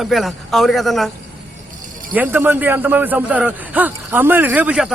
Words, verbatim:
చంపేలా అవును కదన్నా. ఎంతమంది ఎంతమంది చంపుతారో అమ్మాయిలు రేపు చేస్తారు.